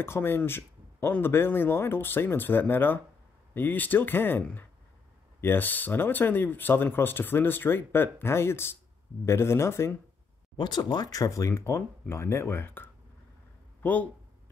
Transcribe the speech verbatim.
comment on the Burnley line, or Siemens for that matter, you still can. Yes, I know it's only Southern Cross to Flinders Street, but hey, it's better than nothing. What's it like travelling on Nine Network? Well,